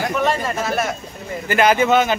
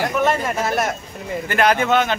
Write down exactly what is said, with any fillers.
ഇതിന്റെ ആദ്യ ഭാഗം